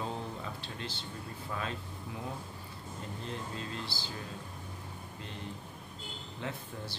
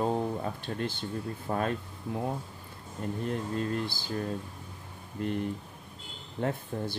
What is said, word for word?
So after this it will be five more, and here we will be left uh,